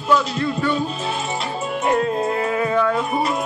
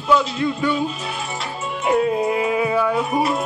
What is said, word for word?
fuck you do? Yeah, who